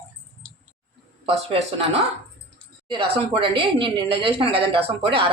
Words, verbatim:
పసుపు వేస్తున్నాను. ఇది రసం పొడి అండి. నేను నిన్న చేసినాను కదండి రసం పొడి.